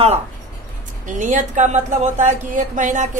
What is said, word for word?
नियत का मतलब होता है कि एक महीना के